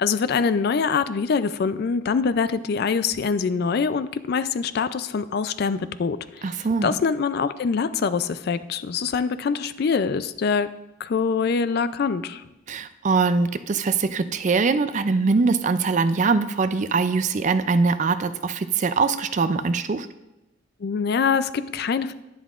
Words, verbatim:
Also wird eine neue Art wiedergefunden, dann bewertet die I U C N sie neu und gibt meist den Status vom Aussterben bedroht. Ach so. Das nennt man auch den Lazarus-Effekt. Es ist ein bekanntes Spiel, ist der Koelakant. Und gibt es feste Kriterien und eine Mindestanzahl an Jahren, bevor die I U C N eine Art als offiziell ausgestorben einstuft? Ja, es gibt keine